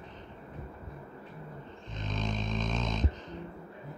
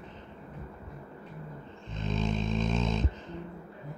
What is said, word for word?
(no speech)